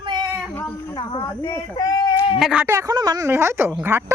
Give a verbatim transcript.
ঘাটে এখনো মানে হয়তো ঘাট